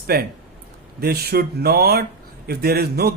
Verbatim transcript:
spend. They should not, if there is no